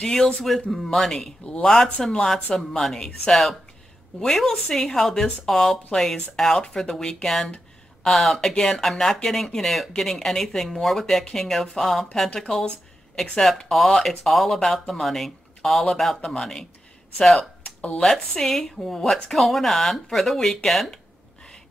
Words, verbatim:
deals with money, lots and lots of money. So we will see how this all plays out for the weekend. Um, again, I'm not getting, you know, getting anything more with that King of uh, Pentacles, except all it's all about the money, all about the money. So let's see what's going on for the weekend.